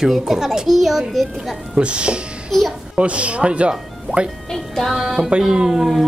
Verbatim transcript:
きゅうこ。だからいいよって言ってから。よし。いいよ。よし、はい、じゃあ、はい。乾杯。